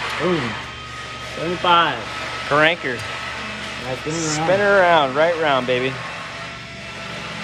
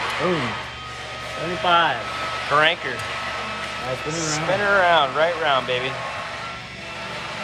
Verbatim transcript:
Boom. seventy-five. Cranker. Now spinning around. Spin around, right round, baby.